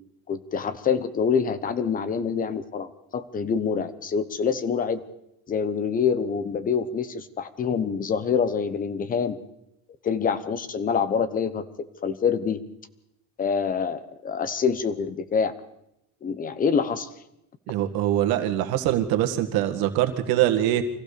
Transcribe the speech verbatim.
كنت حرفيا كنت بقول اللي هيتعادل مع ريال مدريد يعمل فرق. خط هجوم مرعب، ثلاثي مرعب زي رودريجير ومبابي وفينيسيوس، وتحتيهم ظاهره زي بلينجهام ترجع في نص الملعب ورا تلاقي فالفيردي، آه اسينسيو في الدفاع. يعني ايه اللي حصل؟ هو هو لا اللي حصل، انت بس انت ذكرت كده الايه